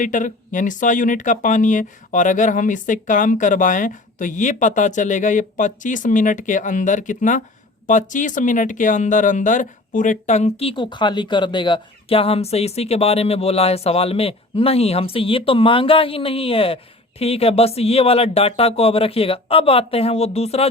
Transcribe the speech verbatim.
Litre यानी सौ unit का पानी है, और अगर हम इससे काम करवाएं तो ये पता चलेगा ये पच्चीस मिनट के अंदर कितना, पच्चीस मिनट के अंदर अंदर पूरे टंकी को खाली कर देगा। क्या हमसे इसी के बारे में बोला है सवाल में? नहीं, हमसे ये तो मांगा ही नहीं है। ठीक है, बस ये वाला डाटा को अब रखिएगा। अब आते हैं वो दूसरा